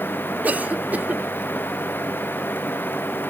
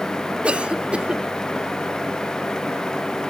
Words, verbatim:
(no speech)